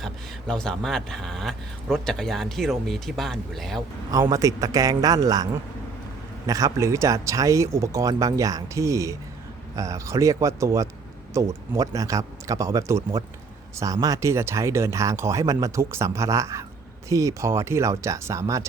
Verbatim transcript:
ครับเราสามารถหารถจักรยานที่เรามีที่บ้านอยู่แล้วเอามาติดตะแกรงด้านหลังนะครับหรือจะใช้อุปกรณ์บางอย่างที่เอ่อเขาเรียกว่าตัวตูดมดนะครับกระเป๋าแบบตูดมดสามารถที่จะใช้เดินทางขอให้มันบรรทุกสัมภาระที่พอที่เราจะสามารถ